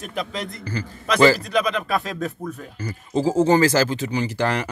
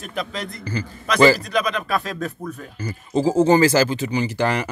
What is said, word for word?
petite t'a perdu parce que petite là pas de café bœuf pour le faire. Ou un message pour tout le monde qui t'a